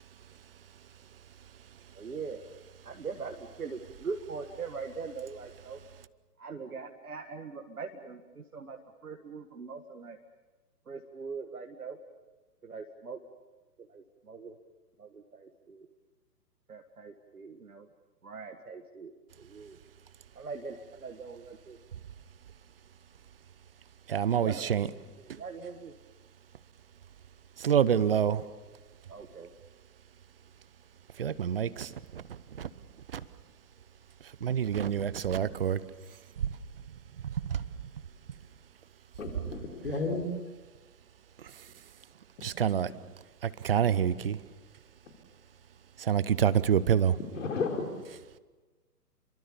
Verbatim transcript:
But yeah, I guess I consider good for it there right there though. Like, you know, I look at I, I basically just something like the first wood promotion, like first wood, like you know, to like smoke, to like smoker, smoker type shit, trap type shit, you know, ride type shit. But yeah, I like that. I like that one like this. Yeah, I'm always changing. It's a little bit low. Okay. I feel like my mic's. I might need to get a new X L R cord. Just kind of like, I can kind of hear you, Key. Sound like you're talking through a pillow.